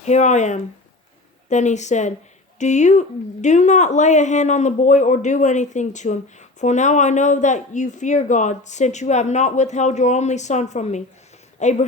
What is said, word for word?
"Here I am." Then he said, Do you do not lay a hand on the boy or do anything to him, for now I know that you fear God, since you have not withheld your only son from me. Abraham